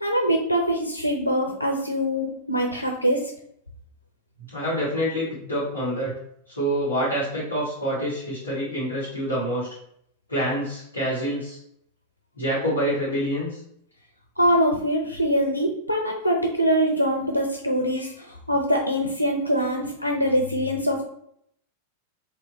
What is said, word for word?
I'm a bit of a history buff, as you might have guessed. I have definitely picked up on that. So, what aspect of Scottish history interests you the most? Clans, castles, Jacobite rebellions? All of it, really, but I'm particularly drawn to the stories of the ancient clans and the resilience of